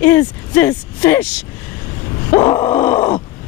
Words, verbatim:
is this fish? Oh!